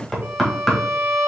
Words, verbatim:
(no speech)